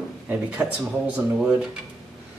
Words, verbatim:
Have you cut some holes in the wood?